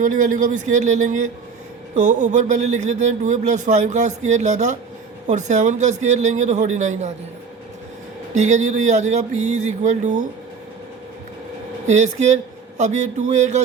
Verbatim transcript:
वाली वैल्यू का भी स्क्वायर ले लेंगे। तो ऊपर पहले लिख लेते हैं टू ए प्लस फाइव का स्क्वायर लैदा और सेवन का स्क्वायर लेंगे तो फोर्टी नाइन आ जाएगा। ठीक है जी, तो ये आ जाएगा P is equal to A square. अब ये टू ए का